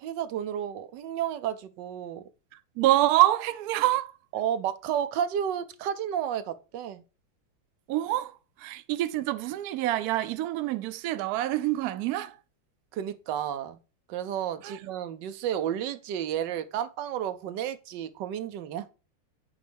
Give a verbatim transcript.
회사 돈으로 횡령해가지고 뭐? 횡령? 어 마카오 카지오 카지노에 갔대. 어? 이게 진짜 무슨 일이야? 야, 이 정도면 뉴스에 나와야 되는 거 아니야? 그니까 그래서 지금 뉴스에 올릴지 얘를 깜빵으로 보낼지 고민 중이야.